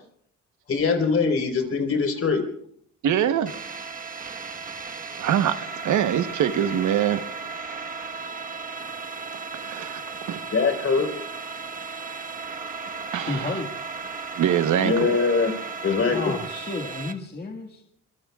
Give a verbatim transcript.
He had the leg, he just didn't get it straight. Yeah. Ah, damn, these chickens, man. Jack hurt. He hurt. Yeah, his ankle. Yeah, his ankle. Oh, shit, are you serious?